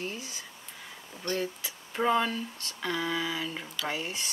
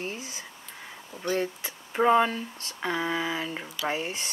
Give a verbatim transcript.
with prawns and rice.